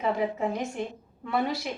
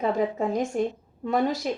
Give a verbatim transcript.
का व्रत करने से मनुष्य